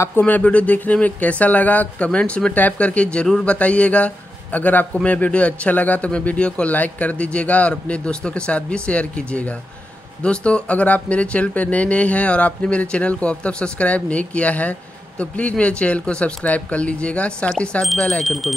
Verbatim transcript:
आपको मेरा वीडियो देखने में कैसा लगा कमेंट्स में टाइप करके ज़रूर बताइएगा। अगर आपको मेरा वीडियो अच्छा लगा तो मेरे वीडियो को लाइक कर दीजिएगा और अपने दोस्तों के साथ भी शेयर कीजिएगा। दोस्तों, अगर आप मेरे चैनल पर नए नए हैं और आपने मेरे चैनल को अब तक सब्सक्राइब नहीं किया है तो प्लीज़ मेरे चैनल को सब्सक्राइब कर लीजिएगा, साथ ही साथ बेल आइकन को